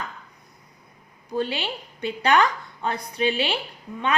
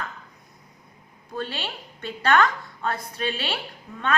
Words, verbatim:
Pulling पिता और स्त्रीलिंग माता।